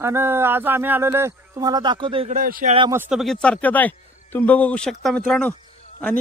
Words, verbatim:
आणि आज आम्ही आलेलो आहे तुम्हाला दाखवतो इकडे शेळ्या मस्तपैकी चरत्यात आहे तुम्ही बघू शकता मित्रांनो. आणि